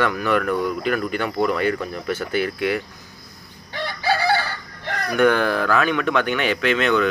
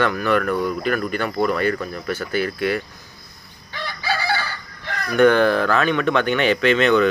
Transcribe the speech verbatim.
இன்னும் ரெண்டு ஒரு குட்டி ரெண்டு குட்டி தான் போடும். வயிறு கொஞ்சம் பெருசத்தை இருக்குது. இந்த ராணி மட்டும் பார்த்திங்கன்னா எப்போயுமே ஒரு